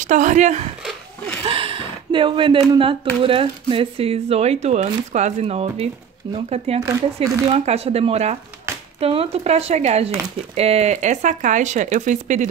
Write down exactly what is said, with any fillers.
História de eu vendendo Natura nesses oito anos, quase nove. Nunca tinha acontecido de uma caixa demorar tanto pra chegar, gente. É, essa caixa eu fiz pedido